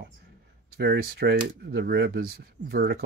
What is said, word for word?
It's very straight. The rib is vertical.